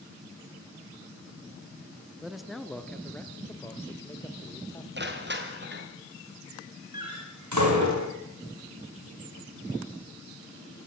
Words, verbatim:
Let us now look at the rest of the books which make up the New Testament.